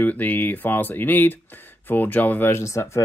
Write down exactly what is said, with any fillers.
the files that you need for Java version